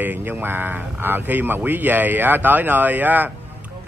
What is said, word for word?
Nhưng mà à, khi mà quý về á, tới nơi á